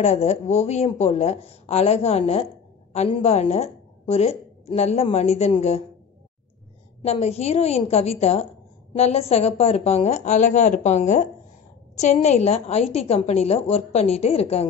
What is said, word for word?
ஓவியம் போல அழகான அன்பான ஒரு நல்ல மனிதன்க. நம்ம ஹீரோயின் கவிதா நல்ல சிகப்பாக இருப்பாங்க, அழகாக இருப்பாங்க. சென்னையில் ஐடி கம்பெனியில் ஒர்க் பண்ணிகிட்டே இருக்காங்க.